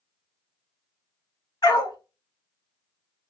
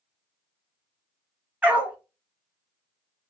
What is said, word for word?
(no speech)